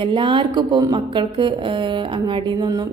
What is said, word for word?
എല്ലാവർക്കും ഇപ്പോൾ മക്കൾക്ക് അങ്ങാടിയിൽ നിന്നൊന്നും